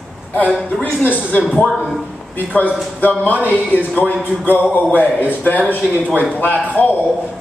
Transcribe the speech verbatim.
And the reason this is important, because the money is going to go away. It's vanishing into a black hole